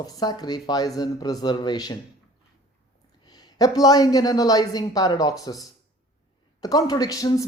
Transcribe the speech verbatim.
of sacrifice and preservation. Applying and analyzing paradoxes. The contradictions